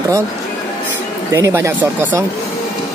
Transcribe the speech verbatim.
Jadi ini banyak slot kosong.